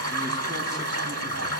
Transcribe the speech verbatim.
He is